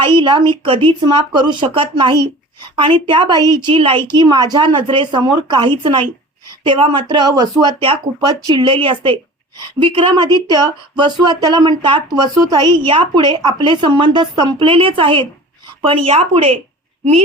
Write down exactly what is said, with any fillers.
आईला मी कधीच माफ करू शकत नाही आणि त्या बाईची लायकी माझ्या नजरेसमोर काहीच नाही. तेव्हा मात्र वसू आत्या खूपच चिडलेली असते. विक्रमादित्य वसू आत्याला म्हणतात, वसूताई यापुढे आपले संबंध संपलेलेच आहेत, पण यापुढे मी